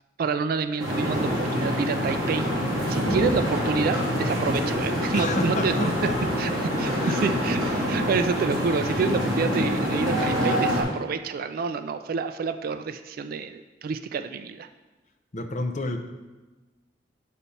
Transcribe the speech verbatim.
para Luna de Miel tuvimos la oportunidad de ir a Taipei. Si tienes la oportunidad, desaprovechala. No, no te... sí, eso te lo juro. Si tienes la oportunidad de, de ir a Taipei, desaprovechala. No, no, no. Fue la, fue la peor decisión de, turística de mi vida. De pronto el